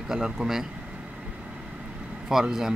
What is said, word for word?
colour को मैं for example